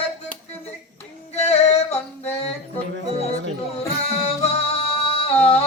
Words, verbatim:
இங்கே வந்தேன்